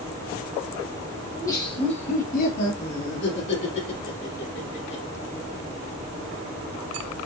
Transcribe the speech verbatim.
Yeah.